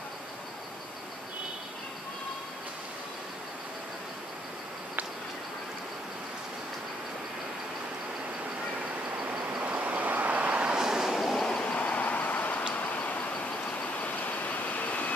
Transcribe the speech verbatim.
(no speech)